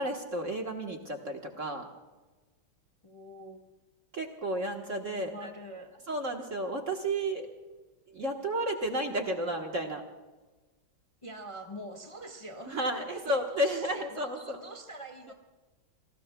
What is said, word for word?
レスと映画見に行っちゃったりとか、お結構やんちゃー、あで、る。そうなんですよ。私、雇われてないんだけどな、みたいな。いやー、もうそうですよ。はい、そうって、どう、そうそう。どうしたらいいの